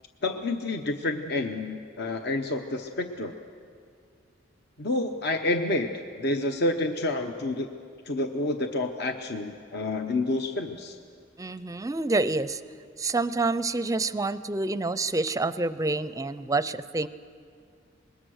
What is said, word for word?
completely different end, uh, ends of the spectrum. Though I admit there's a certain charm to the to the over-the-top action uh, in those films. Mm-hmm, there is. Sometimes you just want to, you know, switch off your brain and watch a thing.